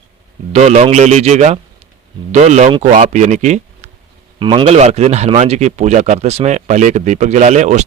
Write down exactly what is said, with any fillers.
दो लौंग ले लीजिएगा। दो लौंग को आप यानी कि मंगलवार के दिन हनुमान जी की पूजा करते समय पहले एक दीपक जला लें, उस